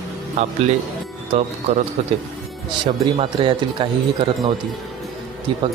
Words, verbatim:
आपले तप करत होते. शबरी मात्र यातील काहीही करत नव्हती. ती फक्त